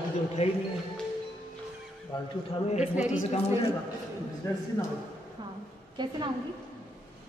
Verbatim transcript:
जो उठाई नहीं है बाल्टी उठा लो, एक बोतल से काम हो जाएगा। बिजनेस से ना हो। हाँ कैसे ना होगी?